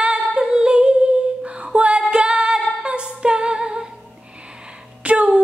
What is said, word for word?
can't believe what God has done.